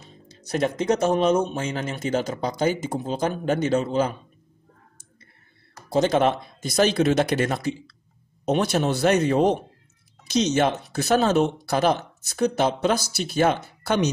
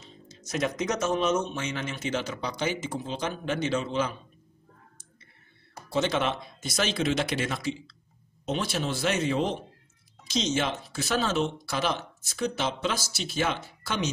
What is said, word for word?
Sejak tiga tahun lalu, mainan yang tidak terpakai dikumpulkan dan didaur ulang. これからリサイクルだけでなく、おもちゃの材料を木や草などから作ったプラスチックや紙